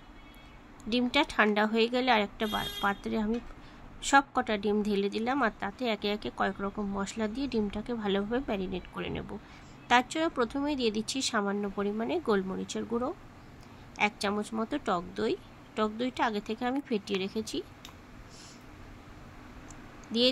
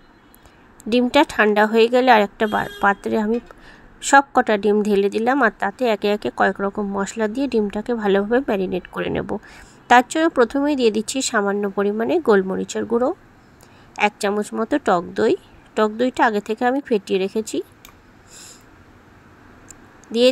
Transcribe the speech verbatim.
ডিমটা ঠান্ডা হয়ে গেলে আরেকটা পাত্রে আমি সব কটা ডিম ঢেলে দিলাম আর তাতে একে একে কয়েক রকম মশলা দিয়ে ডিমটাকে ভালোভাবে ম্যারিনেট করে নেব। তার জন্য প্রথমেই দিয়ে দিচ্ছি সামান্য পরিমাণে গোলমরিচের গুঁড়ো, এক চামচ মতো টক দই, টক দইটা আগে থেকে আমি ফেটিয়ে রেখেছি, দিয়ে